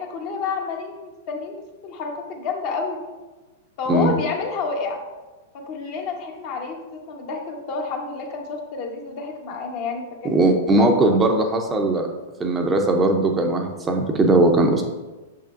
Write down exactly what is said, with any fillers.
كلنا بقى عمالين مستنيين نشوف الحركات الجامده قوي دي، فهو امم بيعملها وقع، فكلنا ضحكنا عليه فطسنا من الضحك، بس هو الحمد لله كان شخص لذيذ وضحك معانا يعني، فكان وموقف برضه حصل في المدرسة برضه، كان واحد صاحبي كده هو كان أستاذ